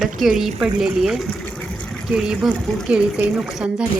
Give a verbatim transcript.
केळी पडलेली आहे. केळी भरपूर केळीचंही नुकसान झाले.